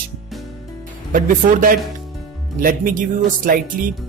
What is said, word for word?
But before that, let me give you a slightly